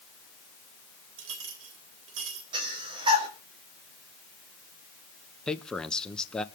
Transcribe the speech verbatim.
Take, for instance, that